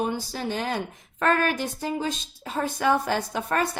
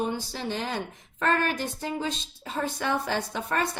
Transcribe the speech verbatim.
Jones는 further distinguished herself as the first